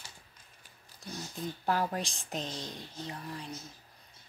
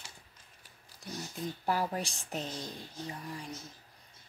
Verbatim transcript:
Yung ating power stay. Yan.